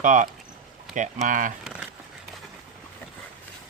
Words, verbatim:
ก็แกะมา